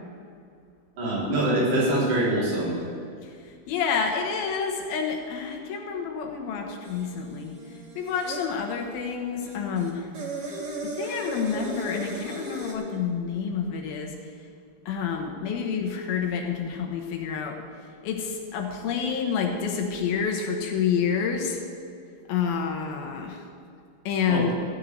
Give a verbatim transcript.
Um, no, that that sounds very wholesome. Yeah, it is, and I can't remember what we watched recently. We watched some other things. Um, the thing I remember, and I can't remember what the name of it is. Um, maybe you've heard of it and can help me figure out. It's a plane like disappears for two years, uh, and